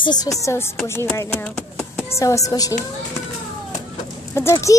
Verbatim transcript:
This was so squishy right now. So squishy. But they're cute.